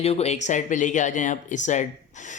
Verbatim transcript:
को एक साइड पे लेके आ जाएं आप, इस साइड